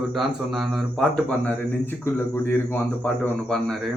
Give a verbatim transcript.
ஒரு டான்ஸ் ஒன்று ஆனார், பாட்டு பாடினாரு, நெஞ்சுக்குள்ள கூடி இருக்கும் அந்த பாட்டு ஒன்று பாடினாரு.